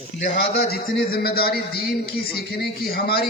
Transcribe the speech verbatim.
लिहाजा जितनी जिम्मेदारी दीन की सीखने की हमारी